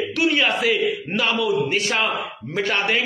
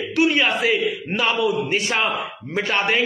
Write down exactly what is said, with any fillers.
दुनिया से नामो निशान मिटा देंगे।